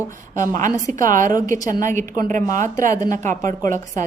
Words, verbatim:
ಮಾನಸಿಕ ಆರೋಗ್ಯ ಚೆನ್ನಾಗಿ ಇಟ್ಕೊಂಡ್ರೆ ಮಾತ್ರ ಅದನ್ನು ಕಾಪಾಡ್ಕೊಳ್ಳೋಕೆ ಸಾಧ್ಯ.